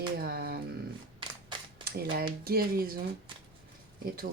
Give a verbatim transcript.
et, euh, et la guérison est au